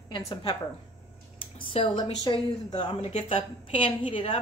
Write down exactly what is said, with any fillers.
and some pepper. So let me show you the, I'm going to get the pan heated up.